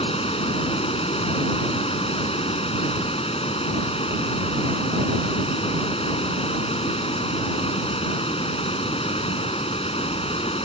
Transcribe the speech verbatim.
(no speech)